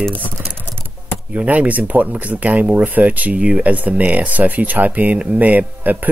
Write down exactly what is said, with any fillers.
is your name is important because the game will refer to you as the mayor. So if you type in Mayor uh,